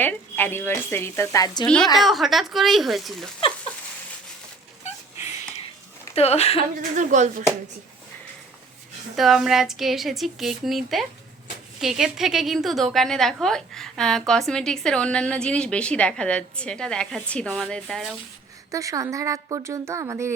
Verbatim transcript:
এর অ্যানিভার্সারি, তো তার জন্য বিয়েটা হঠাৎ করেই হয়েছিল। তো আমি তো তোর গল্প শুনছি। তো আমরা আজকে এসেছি কেক নিতে। কেকের থেকে কিন্তু দোকানে দেখো কসমেটিক্সের অন্যান্য জিনিস বেশি দেখা যাচ্ছে, এটা দেখাচ্ছি তোমাদের দ্বারাও। তো সন্ধ্যার আগ পর্যন্ত আমাদের